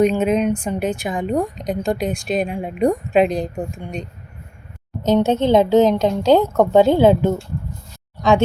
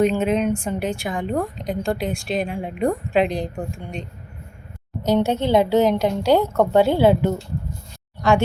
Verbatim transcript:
Ingredients ఉంటే చాలు, ఎంతో టేస్టీ అయిన లడ్డు రెడీ అయిపోతుంది. ఇంతకీ లడ్డు ఏంటంటే కొబ్బరి లడ్డు. అది